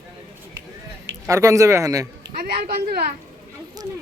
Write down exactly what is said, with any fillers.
আর কোন যাবে এখানে? আমি আর কোন যাবা?